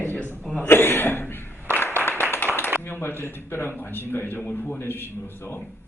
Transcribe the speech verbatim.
해주셔서 고맙습니다. 생명발전에 특별한 관심과 애정을 후원해 주심으로써